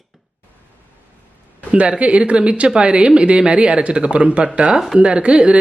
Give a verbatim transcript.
இந்த இருக்கு இருக்கிற மிச்ச பயிரையும் இதே மாதிரி அரைச்சிட்டு அப்புறம் பட்டா இந்த இருக்கு